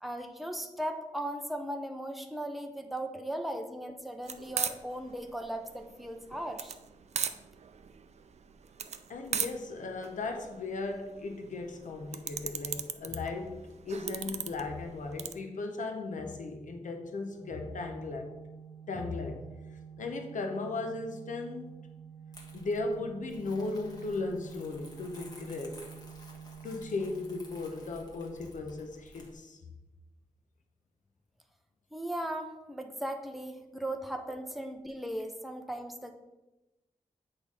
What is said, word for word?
Uh, you step on someone emotionally without realizing, and suddenly your own day collapse that feels harsh. And yes, uh, that's where it gets complicated. Like, a life isn't black and white. Peoples are messy. Intentions get tangled. Tangled. And if karma was instant, there would be no room to learn slowly, to regret, to change before the consequences hits. Yeah, exactly. Growth happens in delays. Sometimes the